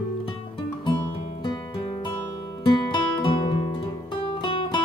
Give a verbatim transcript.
(no speech)